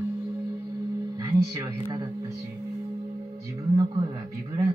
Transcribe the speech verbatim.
何しろ下手だったし、自分の声はビブラー